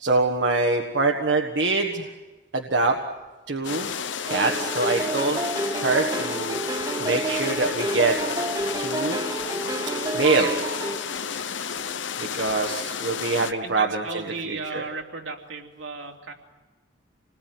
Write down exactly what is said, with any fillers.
So my partner did adopt two cats. So I told her to make sure that we get two male because we'll be having We need problems in the a healthy uh, future. reproductive uh, cat.